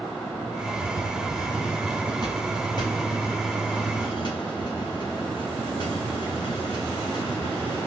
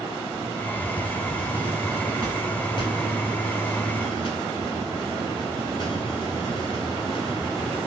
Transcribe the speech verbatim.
(no speech)